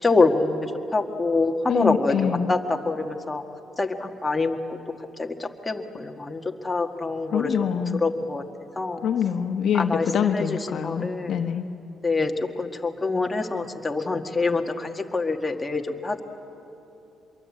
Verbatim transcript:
극적으로 먹는 게 좋다고 하더라고요. 이렇게 왔다 음음. 갔다 거리면서 갑자기 막 많이 먹고 또 갑자기 적게 먹고 이러면 안 좋다 그런 거를 저도 그럼요. 들어본 것 같아서 그럼요. 아 위에는 부담이 말씀해 주신 되니까요. 거를 네네. 네 쪼끔 적용을 해서 진짜 우선 제일 먼저 간식거리를 내일 좀 사